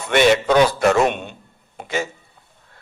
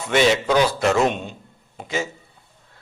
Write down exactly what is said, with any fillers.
way across the room. Okay,